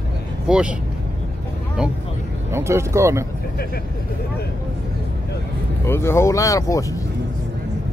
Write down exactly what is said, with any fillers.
Push. Don't don't touch the car now. There's a whole line of Porsches.